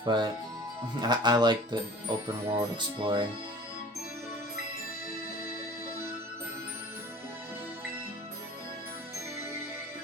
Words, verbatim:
but I, I like the open world exploring.